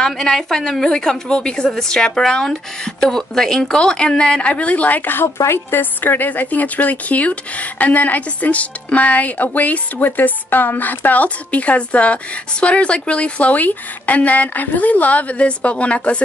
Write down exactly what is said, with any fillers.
Um, and I find them really comfortable because of the strap around the, the ankle. And then I really like how bright this skirt is. I think it's really cute. And then I just cinched my waist with this um, belt because the sweater is like really flowy. And then I really love this bubble necklace.